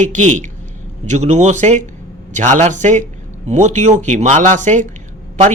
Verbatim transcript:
की जुगनुओं से, झालर से, मोतियों की माला से